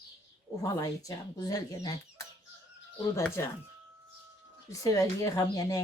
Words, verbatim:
ufalayacağım. Güzel gene kurutacağım. Bir sefer yıkam yine